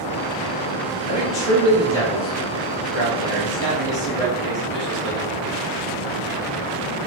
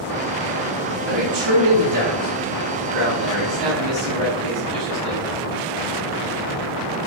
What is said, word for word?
I think trimming the depth throughout the hair, snapping a cigarette case.